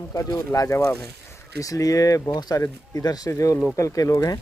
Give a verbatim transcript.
उनका जो लाजवाब है, इसलिए बहुत सारे इधर से जो लोकल के लोग हैं